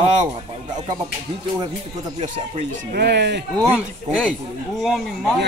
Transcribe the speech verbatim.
Ah, rapaz, o cara vídeo eu vi que coisa podia ser a preço. Ei, o homem, ei, o homem mal.